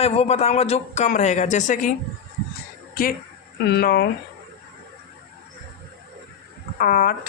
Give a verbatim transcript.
वो बताऊंगा जो कम रहेगा, जैसे कि कि नौ आठ